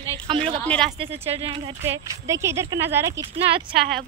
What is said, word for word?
हम लोग अपने रास्ते से चल रहे हैं घर पे। देखिए इधर का नज़ारा कितना अच्छा है।